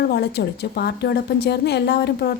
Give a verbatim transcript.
വളച്ചൊടിച്ചു പാർട്ടിയോടൊപ്പം ചേർന്ന് എല്ലാവരും പ്രവർത്തി